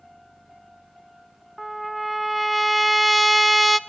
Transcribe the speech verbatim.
(no speech)